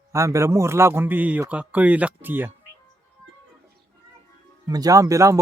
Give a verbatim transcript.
आंब्याला मोहर लागून बी का कळी लागती या म्हणजे आंब्याला आंबा